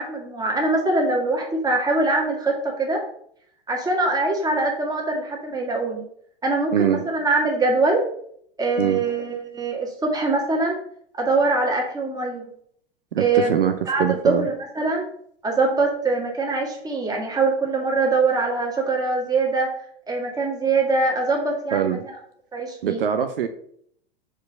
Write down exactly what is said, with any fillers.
مجموعة. أنا مثلًا لو لوحدي فهاحاول أعمل خطة كده عشان أعيش على قد ما أقدر لحد ما يلاقوني. أنا ممكن إمم. مثلًا أعمل جدول إمم. آآ الصبح مثلًا أدوّر على أكل ومَيّة، أتّفق آآ معاكِ في بعد كده فعلًا. الضهر مثلًا أضبّط مكان أعيش فيه، يعني أحاول كل مرّة أدوّر على شجرة زيادة، آآ مكان زيادة، أضبّط يعني حلو. مكان أعرف أعيش فيه. بتعرفي